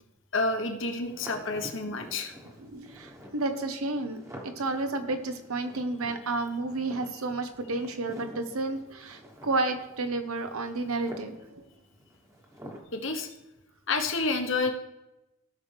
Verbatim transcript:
Uh, it didn't surprise me much. That's a shame. It's always a bit disappointing when a movie has so much potential but doesn't quite deliver on the narrative. It is. I still enjoyed